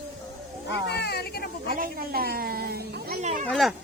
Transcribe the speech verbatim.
Oh. Alay, alay. Alay.